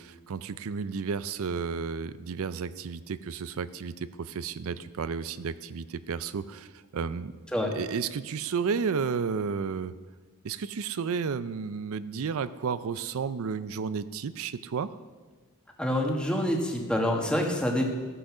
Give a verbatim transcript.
quand tu cumules diverses, euh, diverses activités, que ce soit activités professionnelles, tu parlais aussi d'activités perso. euh, C'est vrai. e- Est-ce que tu saurais, euh, est-ce que tu saurais euh, me dire à quoi ressemble une journée type chez toi? Alors une journée type, alors c'est vrai que ça dépend.